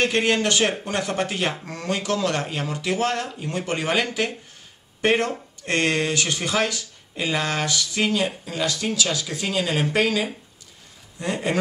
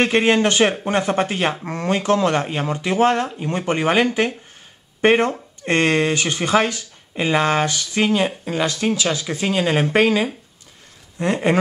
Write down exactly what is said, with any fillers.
queriendo ser una zapatilla muy cómoda y amortiguada y muy polivalente, pero eh, si os fijáis en las, ciñe, en las cinchas que ciñen el empeine, eh, en